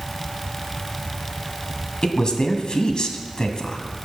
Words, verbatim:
It was their feast, they thought.